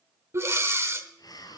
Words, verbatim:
(no speech)